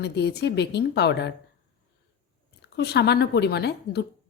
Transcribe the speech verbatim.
দিয়েছি baking powder, খুব সামান্য পরিমাণে দু